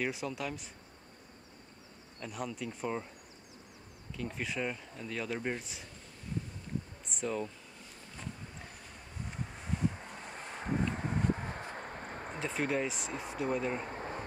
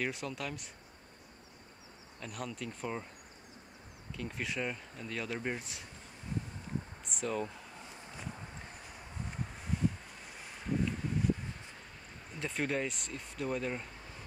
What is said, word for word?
here sometimes and hunting for kingfisher and the other birds. So in a few days, if the weather